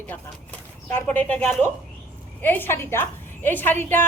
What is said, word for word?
টাকা। তারপরে এটা গেল এই শাড়িটা, এই শাড়িটা